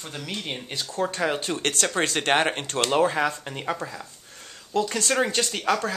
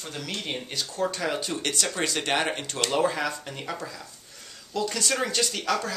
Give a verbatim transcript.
for the median is quartile two. It separates the data into a lower half and the upper half. Well, considering just the upper half